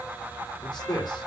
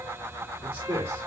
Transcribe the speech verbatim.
What's this?